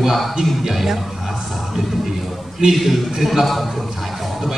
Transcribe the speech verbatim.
ว่ายิ่งใหญ่มหาศาลเลยทีเดียวนี่คือเคล็ดลับของคนขายของ